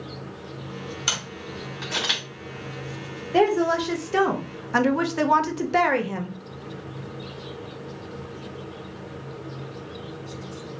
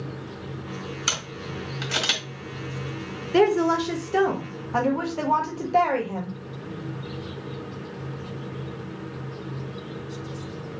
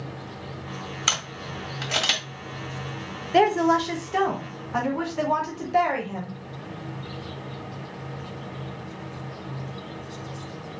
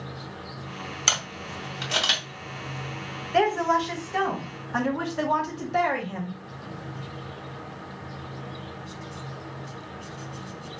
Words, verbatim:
There's a luscious stone under which they wanted to bury him.